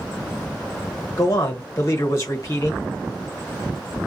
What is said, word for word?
Go on, the leader was repeating.